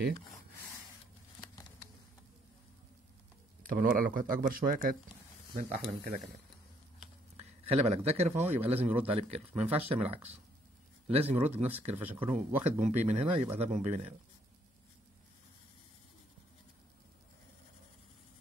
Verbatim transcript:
طبعا الورقه لو كانت اكبر شويه كانت بنت احلى من كده كمان. خلي بالك ده كيرف اهو، يبقى لازم يرد عليه بكيرف، ما ينفعش تعمل عكس، لازم يرد بنفس الكيرف عشان كونه واخد بومبي من هنا يبقى ده بومبي من هنا.